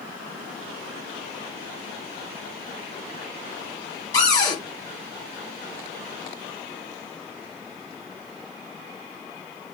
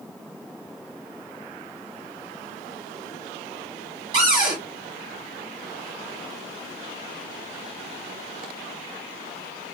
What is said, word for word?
(no speech)